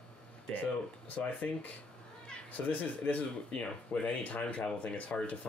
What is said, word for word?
Dead. So, so I think, so this is, this is, you know, with any time travel thing, it's hard to find